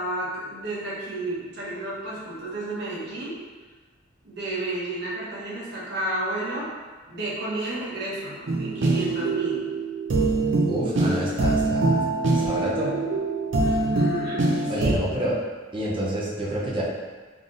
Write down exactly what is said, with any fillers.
desde aquí, saliendo pues juntos desde Medellín, de Medellín a Cartagena está cada vuelo de comida de regreso en quinientos mil. Uf, ah, está, está, está barato. Oye, no, pero, y entonces yo creo que ya,